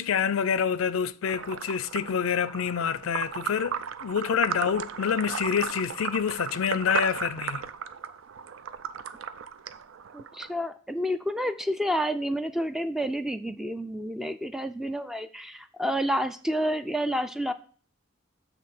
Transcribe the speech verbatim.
Can वगैरह होता है तो उस पर कुछ स्टिक वगैरह अपनी मारता है, तो फिर वो थोड़ा डाउट, मतलब मिस्टीरियस चीज़ थी कि वो सच में अंधा है या फिर नहीं। अच्छा, मेरे को ना अच्छे से याद नहीं, मैंने थोड़े टाइम पहले देखी थी ये movie, like it has been a while, last year या लास्ट टू लास्ट